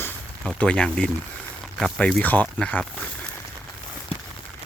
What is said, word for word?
เอาตัวอย่างดินกลับไปวิเคราะห์นะครับ